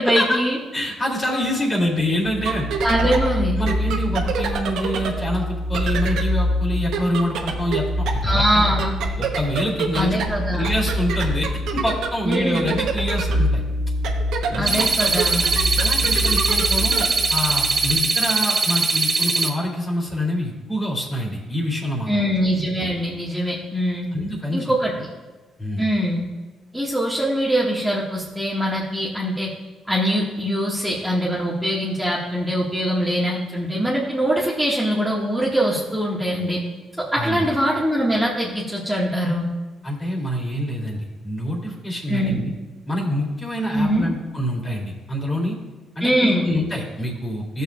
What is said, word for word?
పైకి అది చాలా ఈజీ కదండి. ఏంటంటే మనకేంటి ఒక ఛానల్ పెట్టుకోవాలి, మన టీవీ ఆపుకోవాలి, ఎక్కడ రిమోట్ పెడతాం ఎత్తాం ఒక్క వేలుకి త్రీ ఇయర్స్ ఉంటుంది మొత్తం వీడియో అంటే త్రీ ఇయర్స్ ఉంటాయి. నిద్ర మనకి కొన్ని కొన్ని ఆరోగ్య సమస్యలు అనేవి ఎక్కువగా వస్తున్నాయండి ఈ విషయంలో. నిజమే అండి, నిజమే. ఇంకొకటి ఈ సోషల్ మీడియా విషయాలకు వస్తే మనకి అంటే అని యూస్ అంటే మనం ఉపయోగించే యాప్ అంటే ఉపయోగం లేని యాప్స్ ఉంటాయి, మనకి నోటిఫికేషన్లు కూడా ఊరికే వస్తూ ఉంటాయండి. సో అట్లాంటి వాటిని మనం ఎలా తగ్గించవచ్చు అంటారు? అంటే మనం ఏం లేదండి, నోటిఫికేషన్ అనేది మనకి ముఖ్యమైన యాప్లు అంటే కొన్ని ఉంటాయండి. అందులోని అంటే కొన్ని ఉంటాయి మీకు